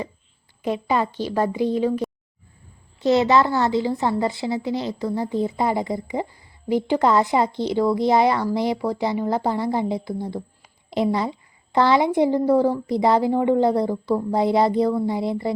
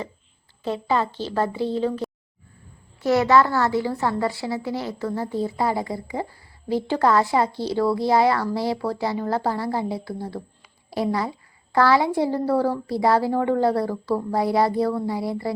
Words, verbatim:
കെട്ടാക്കി ബദ്രിയിലും കേദാർനാഥിലും സന്ദർശനത്തിന് എത്തുന്ന തീർത്ഥാടകർക്ക് വിറ്റു കാശാക്കി രോഗിയായ അമ്മയെ പോറ്റാനുള്ള പണം കണ്ടെത്തുന്നതും. എന്നാൽ കാലം ചെല്ലുന്തോറും പിതാവിനോടുള്ള വെറുപ്പും വൈരാഗ്യവും നരേന്ദ്രൻ